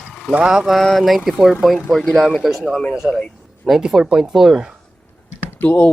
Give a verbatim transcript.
Nakaka ninety-four point four kilometers na kami na sa ride. ninety-four point four. two oh